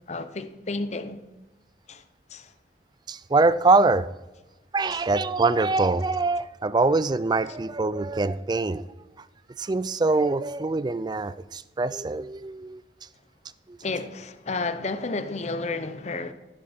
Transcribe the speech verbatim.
uh, fi- painting. Watercolor. That's wonderful. I've always admired people who can paint. It seems so fluid and uh, expressive. It's uh, definitely a learning curve.